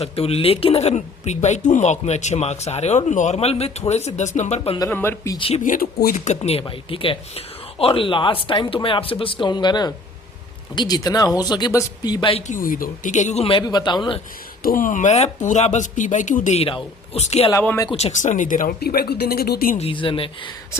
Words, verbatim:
सकते हो। लेकिन अगर प्री बाई टू मॉक में अच्छे मार्क्स आ रहे हैं और नॉर्मल में थोड़े से दस नंबर पंद्रह नंबर पीछे भी है तो कोई दिक्कत नहीं है भाई, ठीक है। और लास्ट टाइम तो मैं आपसे बस कहूंगा ना कि जितना हो सके बस पी बाई क्यू ही दो, ठीक है, क्योंकि मैं भी बताऊं ना तो मैं पूरा बस पी बाई क्यू दे ही रहा हूँ, उसके अलावा मैं कुछ एक्स्ट्रा नहीं दे रहा हूँ। पी बाई क्यू देने के दो तीन रीजन है।